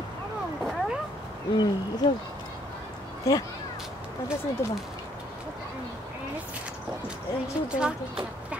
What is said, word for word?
Hmm, isog. Tara. Pagkas na ito ba? I'm so talking about that.